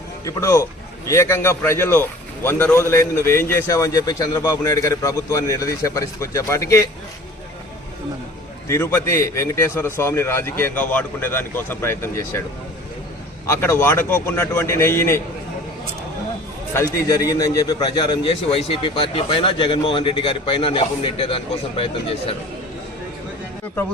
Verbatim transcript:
ఇప్పుడు ఏకంగా ప్రజలు వంద రోజులైంది నువ్వేం చేశావని చెప్పి చంద్రబాబు నాయుడు గారి ప్రభుత్వాన్ని నిలదీసే పరిస్థితికి వచ్చేపాటికి తిరుపతి వెంకటేశ్వర స్వామిని రాజకీయంగా వాడుకునే దానికోసం ప్రయత్నం చేశాడు. అక్కడ వాడుకోకున్నటువంటి నెయ్యిని కల్తీ జరిగిందని చెప్పి ప్రచారం చేసి వైసీపీ పార్టీ పైన జగన్మోహన్ రెడ్డి గారి పైన నెపం నెట్టే దానికోసం ప్రయత్నం చేశారు.